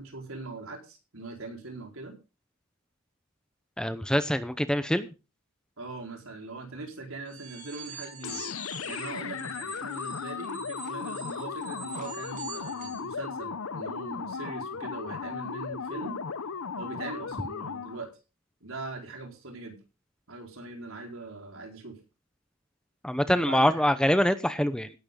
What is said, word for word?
نشوف فيلم او العكس ان هو يتعمل فيلم او كده؟ آه، مسلسل ممكن تعمل فيلم. اه مثلا لو انت نفسك يعني مثلا ينزلوا من حد يعني انا اقول لك مثلا أنا بالنسبه لي بيكي بلايندرز ان هو فكره ان هو كان مسلسل ان هو سيريس وكده وهيتعمل منه فيلم. هو بيتعمل اصلا دلوقتي. ده دي حاجه بسطاني جدا. حاجه بسطاني جدا عايز عايز اشوفه. عامة ما اعرف غالبا هيطلع حلو يعني.